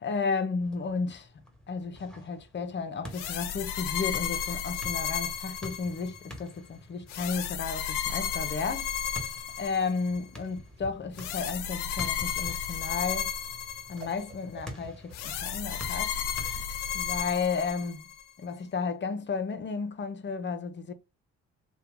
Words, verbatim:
Ähm, und also ich habe halt später auch Literatur studiert und jetzt aus so einer rein fachlichen Sicht ist das jetzt natürlich kein literarisches Meisterwerk. Ähm, und doch ist es halt eines der Bücher, das mich emotional am meisten und nachhaltigsten verändert hat. Weil, ähm, was ich da halt ganz doll mitnehmen konnte, war so diese